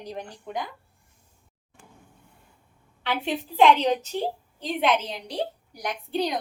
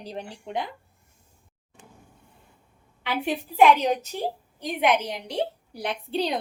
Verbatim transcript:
ఇవన్నీ కూడా. And fifth sari వచ్చి ఈ శారీ అండి, లక్స్ గ్రీన్